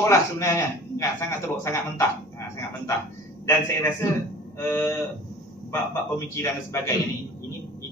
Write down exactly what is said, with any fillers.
lah sebenarnya, sangat, sangat teruk, sangat mentah, ha, sangat mentah. Dan saya rasa uh, bab-bab pemikiran dan sebagainya ini, ini